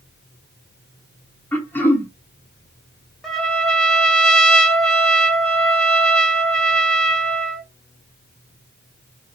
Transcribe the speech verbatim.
(no speech)